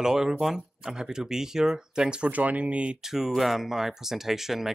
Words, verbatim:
Hello everyone, I'm happy to be here. Thanks for joining me to um, my presentation,